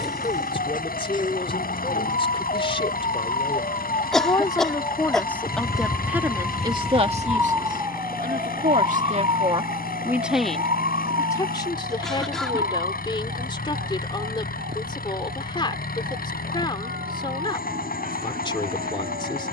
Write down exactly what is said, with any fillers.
codes where materials and products could be shipped by rail. The horizontal course of the pediment is thus useless, and of course, therefore, retained. The protection to the head of the window being constructed on the principle of a hat with its crown sewn up. Factoring appliances